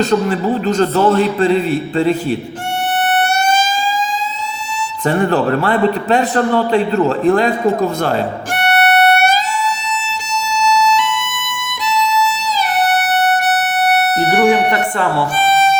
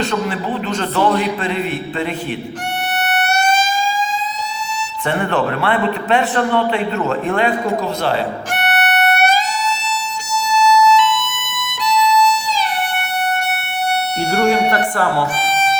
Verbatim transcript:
Щоб не був дуже довгий перехід. Це не добре. Має бути перша нота і друга. І легко ковзаємо. І другим так само.